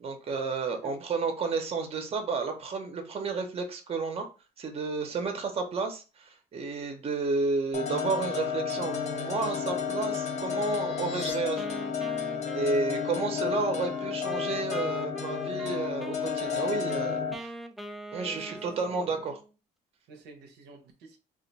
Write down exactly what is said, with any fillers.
Donc, euh, en prenant connaissance de ça, bah, la pre- le premier réflexe que l'on a, c'est de se mettre à sa place et de d'avoir une réflexion. Moi, à sa place, comment aurais-je réagi? Et comment cela aurait pu changer euh, ma vie euh, au quotidien? Oui, euh, oui, je suis totalement d'accord. Mais c'est une décision difficile.